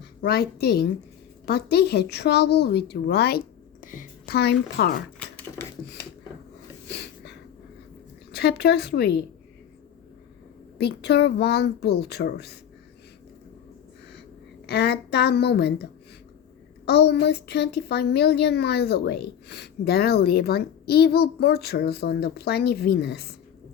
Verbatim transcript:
right thing, but they had trouble with the right time part. Chapter three. Victor von Vultures. At that moment, almost twenty-five million miles away, there lived an evil vulture on the planet Venus.